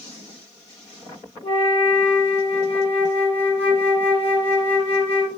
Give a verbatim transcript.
(no speech)